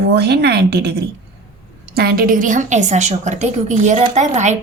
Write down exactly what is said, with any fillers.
वो है ninety degree. Ninety degree हम ऐसा शो करते हैं क्योंकि ये रहता है राइट